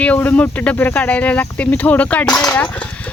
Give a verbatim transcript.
एवढं मोठं डबरं काढायला लागते. मी थोडं काढलं या